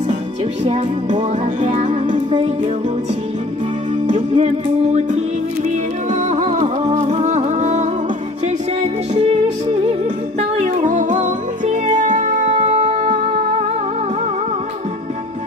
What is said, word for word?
就像我俩的友情，永远不停留。生生世世到永久。